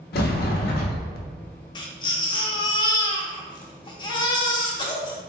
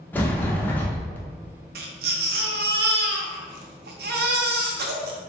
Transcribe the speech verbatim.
(no speech)